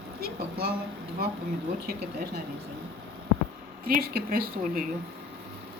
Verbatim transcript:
І поклала два помідорчики теж нарізані. Трішки присолюю